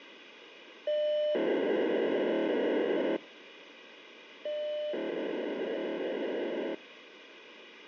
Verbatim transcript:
(no speech)